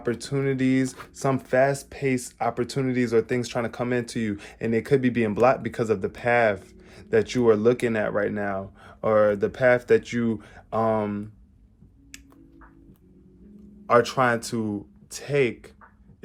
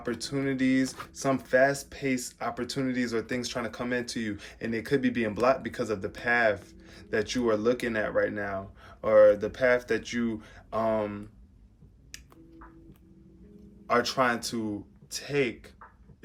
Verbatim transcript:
opportunities, some fast-paced opportunities or things trying to come into you, and it could be being blocked because of the path that you are looking at right now, or the path that you um are trying to take